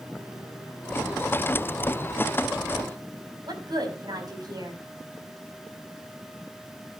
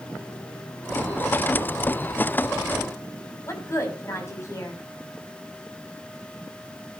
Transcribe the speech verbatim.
What good can I do here?